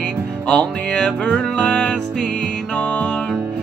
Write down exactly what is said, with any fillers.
on the everlasting arm.